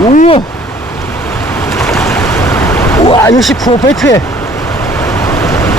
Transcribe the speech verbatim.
오! 우와, 역시 프로 배트에